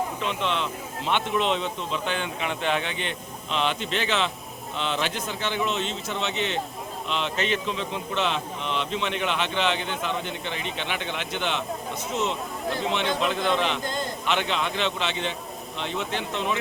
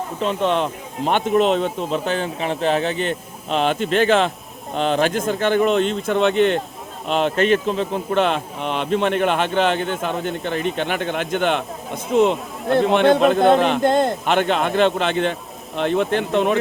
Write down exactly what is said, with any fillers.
ಹುಟ್ಟುವಂಥ ಮಾತುಗಳು ಇವತ್ತು ಬರ್ತಾ ಇದೆ ಅಂತ ಕಾಣುತ್ತೆ. ಹಾಗಾಗಿ ಅತಿ ಬೇಗ ರಾಜ್ಯ ಸರ್ಕಾರಗಳು ಈ ವಿಚಾರವಾಗಿ ಕೈ ಎತ್ಕೊಬೇಕು ಅಂತ ಕೂಡ ಅಭಿಮಾನಿಗಳ ಆಗ್ರಹ ಆಗಿದೆ. ಸಾರ್ವಜನಿಕರ ಇಡೀ ಕರ್ನಾಟಕ ರಾಜ್ಯದ ಅಷ್ಟು ಅಭಿಮಾನಿ ಬಳಗದವರ ಆರೋಗ್ಯ ಆಗ್ರಹ ಕೂಡ ಆಗಿದೆ. ಇವತ್ತೇನು ತಾವು ನೋಡಿ